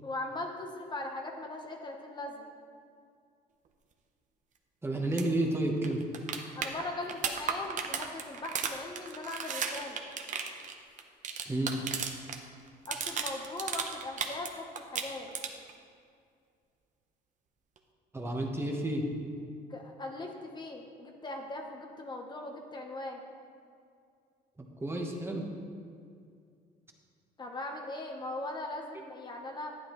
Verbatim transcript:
وعمال تصرف على حاجات ملهاش اي تلاتين لازمه. طب احنا نعمل ايه طيب كده؟ انا مره جالي امتحان في ماده البحث العلمي ان انا اعمل رساله. امم اكتب موضوع واكتب اهداف واكتب حاجات. طب عملت ايه فيه؟ ألفت فيه، جبت اهداف وجبت موضوع وجبت عنوان. طب كويس حلو. طب اعمل ايه؟ ما هو انا لازم يعني انا